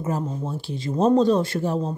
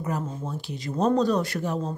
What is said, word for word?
gram of one kilogram, one mother of sugar, one